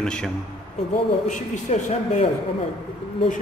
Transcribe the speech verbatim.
Loşan. Valla ışık istersen beyaz ama loşan